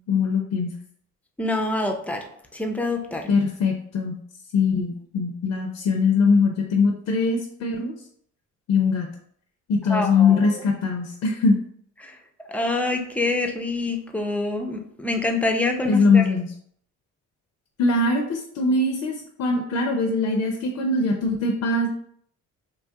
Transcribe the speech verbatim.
¿Cómo lo piensas? No, adoptar, siempre adoptar. Perfecto, sí, la opción es lo mejor. Yo tengo tres perros y un gato y todos son Oh. rescatados. Ay, qué rico. Me encantaría Es lo más conocer. lejos. Claro, pues tú me dices, cuando, claro, pues la idea es que cuando ya tú te, pa-